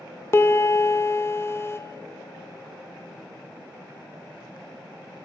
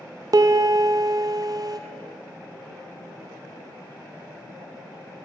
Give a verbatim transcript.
(no speech)